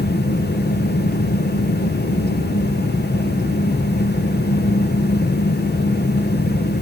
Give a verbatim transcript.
(no speech)